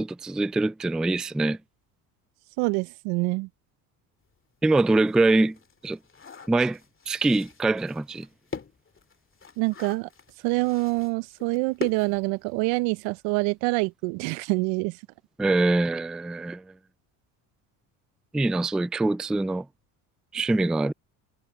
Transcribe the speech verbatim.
ずっと続いてるっていうのはいいですね。そうですね。今はどれくらい、そ毎月いっかいみたいな感じ？なんか、それも、そういうわけではなく、なんか親に誘われたら行くみたいな感じですかね。えー、いいな、そういう共通の趣味がある。